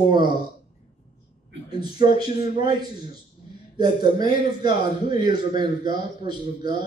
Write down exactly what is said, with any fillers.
for uh, instruction in righteousness, that the man of God, who is a man of God, person of God,